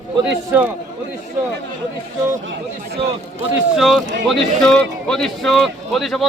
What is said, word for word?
পঁচিশশো পঁচিশশো পঁচিশশো পঁচিশশো পঁচিশশো পঁচিশশো পঁচিশশো পঁচিশশো